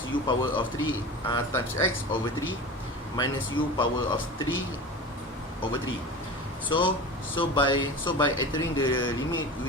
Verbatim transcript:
u power of three uh, times x over three minus u power of three over three. So so by so by entering the limit, we